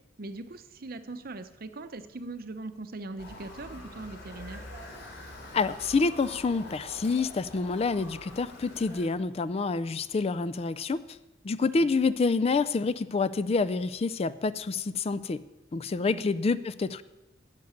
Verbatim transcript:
Mais du coup, si la tension elle reste fréquente, est-ce qu'il vaut mieux que je demande conseil à un éducateur ou plutôt à un vétérinaire? Alors, si les tensions persistent, à ce moment-là, un éducateur peut t'aider, hein, notamment à ajuster leur interaction. Du côté du vétérinaire, c'est vrai qu'il pourra t'aider à vérifier s'il n'y a pas de soucis de santé. Donc, c'est vrai que les deux peuvent être